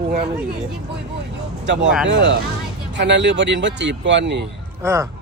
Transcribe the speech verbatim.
งานนี่จะบอกเด้อธนาลือบดินทร์บ่จีบก่อนนี่เออ